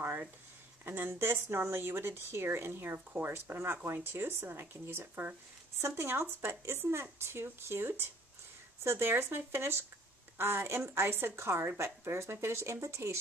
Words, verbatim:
card. And then this, normally you would adhere in here, of course, but I'm not going to, so then I can use it for something else. But isn't that too cute? So there's my finished, uh, I said card, but there's my finished invitation.